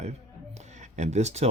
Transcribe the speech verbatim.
And this tells